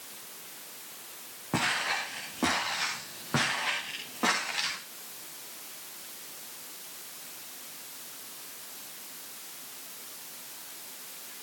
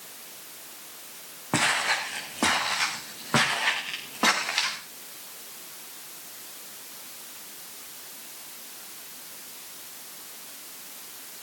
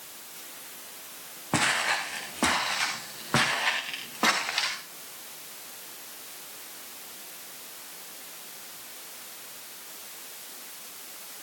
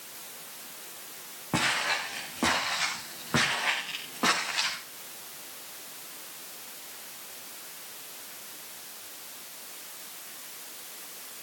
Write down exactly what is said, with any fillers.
(no speech)